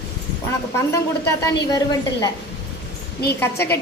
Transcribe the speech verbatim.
உனக்கு பந்தம் கொடுத்தா தான் நீ வருவன்ட்டு இல்லை, நீ கச்சை கட்டி